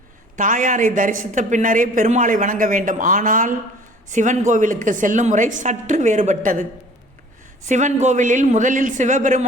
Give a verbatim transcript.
தாயாரை தரிசித்த பின்னரே பெருமாளை வணங்க வேண்டும். ஆனால் சிவன் கோவிலுக்கு செல்லும் முறை சற்று வேறுபட்டது. சிவன் கோவிலில் முதலில் சிவபெருமான்